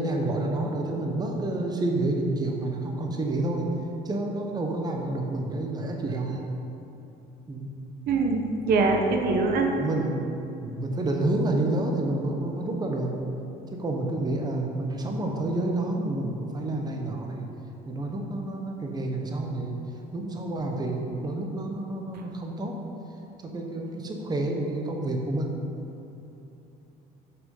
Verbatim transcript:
Ngân hàng, gọi là, nó để cho mình bớt, ơ, suy nghĩ những chuyện mà nó không cần suy nghĩ thôi, chứ nó đâu có làm được mình cái lợi ích gì đâu. Ừm. Ừm, dạ, em hiểu á. Mình mình phải định hướng là như thế thì mình mới mới mới rút ra được, chứ còn mình cứ nghĩ, à, mình sống trong thế giới đó, mình phải làm này nọ này, thì đôi lúc nó nó nó càng ngày càng sâu thì lúc sâu vào thì đôi lúc nó nó nó nó nó không tốt cho cái cái cái sức khỏe của cái công việc của mình.